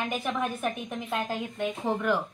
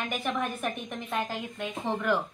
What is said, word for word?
अंड्याच्या भाजीसाठी इथं मी काय काय घेतलंय, खोबरं,